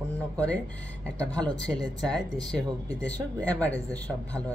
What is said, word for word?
অন্য করে একটা ভালো ছেলে চায়, দেশে হোক বিদেশে হোক, এভারেজে সব ভালো